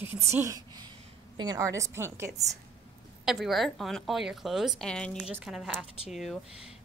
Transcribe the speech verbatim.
You can see being an artist, paint gets everywhere on all your clothes, and you just kind of have to